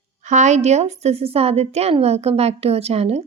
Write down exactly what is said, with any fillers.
Hi dears, this is Aditya and welcome back to our channel.